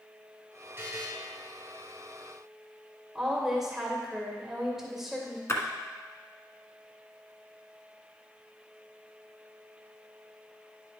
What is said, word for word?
All this had occurred owing to the circumstances.